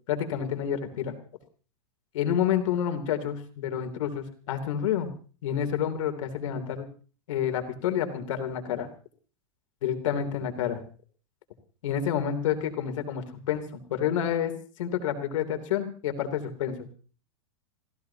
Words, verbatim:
prácticamente nadie respira. En un momento uno de los muchachos, de los intrusos, hace un ruido y en eso el hombre lo que hace es levantar eh, la pistola y apuntarla en la cara, directamente en la cara. Y en ese momento es que comienza como el suspenso, porque una vez siento que la película es de acción y aparte de suspenso.